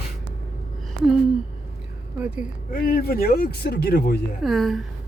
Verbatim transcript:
음, 어디? 일본이 억수로 길어 보이지? 응.